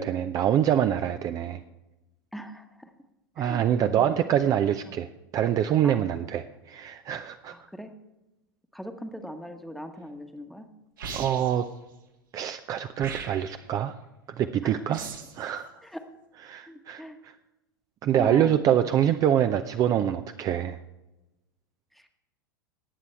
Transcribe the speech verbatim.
되네. 나 혼자만 알아야 되네. 아, 아니다. 너한테까지는 알려줄게. 다른 데 아, 소문내면 안 돼. 그래? 가족한테도 안 알려주고 나한테만 알려주는 거야? 어, 가족들한테도 알려줄까? 근데 믿을까? 근데 그러면 알려줬다가 정신병원에 나 집어넣으면 어떡해.